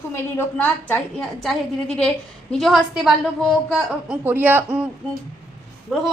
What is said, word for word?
মেলি লোকনাথ চাহে ধীরে ধীরে নিজ হস্তে বাল্যভোগ করিয়া গ্রহণ